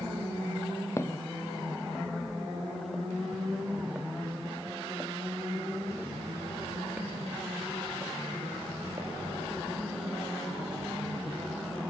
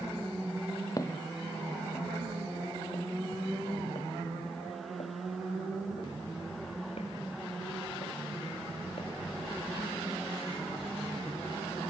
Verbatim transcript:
(no speech)